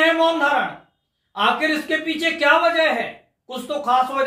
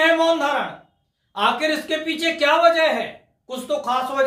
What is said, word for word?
मौन धारण, आखिर इसके पीछे क्या वजह है? कुछ तो खास वजह